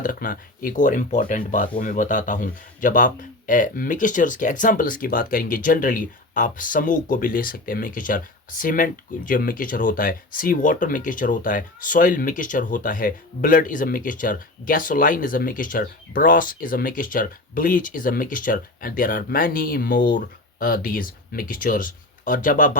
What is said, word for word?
रखना एक और इम्पॉर्टेंट बात वो मैं बताता हूँ। जब आप मिक्सचर्स के एग्जांपल्स की बात करेंगे, जनरली आप समूह को भी ले सकते हैं मिक्सचर, सीमेंट जो मिक्सचर होता है, सी वाटर मिक्सचर होता है, सॉइल मिक्सचर होता है, blood is a mixture, gasoline is a mixture, Bros is a mixture, bleach is a mixture and there are many more these mixtures. और जब आप